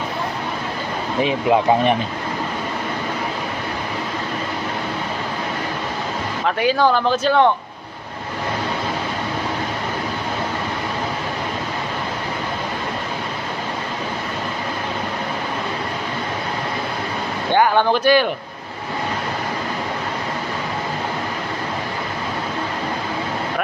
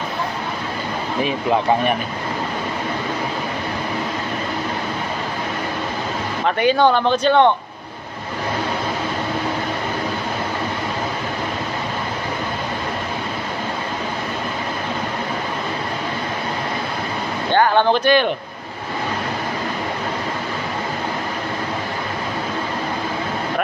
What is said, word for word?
Ini belakangnya nih. Matiin no, lampu kecil no. Ya, lampu kecil.